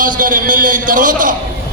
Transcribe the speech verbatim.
గారు ఎమ్మెల్యే అయిన తర్వాత